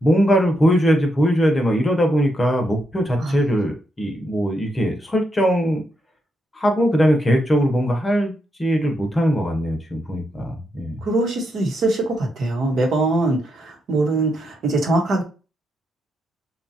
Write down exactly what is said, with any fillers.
뭔가를 보여줘야 돼, 보여줘야 돼 막 이러다 보니까 목표 아. 자체를 이 뭐 이렇게 설정하고 그다음에 계획적으로 뭔가 할지를 못하는 것 같네요 지금 보니까. 예. 그러실 수 있으실 것 같아요. 매번 뭐는 이제 정확하